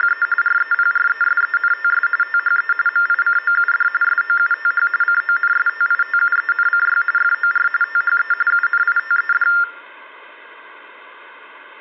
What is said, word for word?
(no speech)